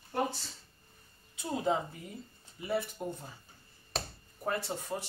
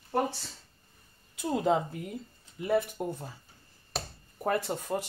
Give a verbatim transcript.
but two would have been left over. Quite unfortunate.